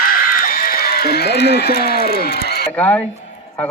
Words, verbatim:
Shambar Nusar. Kai.